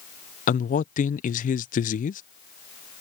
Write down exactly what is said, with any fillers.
And what then is his disease?